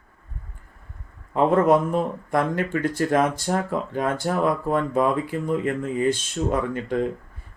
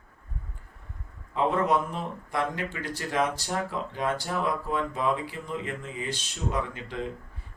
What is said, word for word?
അവർ വന്നു തന്നെ പിടിച്ച് രാജാക്ക രാജാവാക്കുവാൻ ഭാവിക്കുന്നു എന്ന് യേശു അറിഞ്ഞിട്ട്